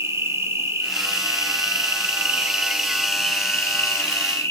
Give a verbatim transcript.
(no speech)